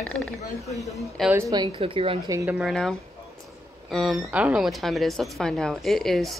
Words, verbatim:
Cookie Run Kingdom. Ellie's playing Cookie Run Kingdom right now. Um, I don't know what time it is. Let's find out. It is